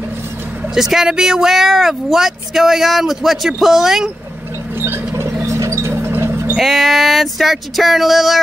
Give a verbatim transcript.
Just kind of be aware of what's going on with what you're pulling. And start to turn a little early.